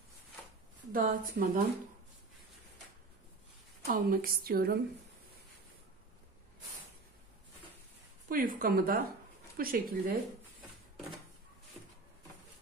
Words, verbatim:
dağıtmadan almak istiyorum. Bu yufkamı da bu şekilde